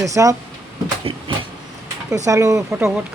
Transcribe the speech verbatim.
સાહેબ તો ચાલો ફટોફટ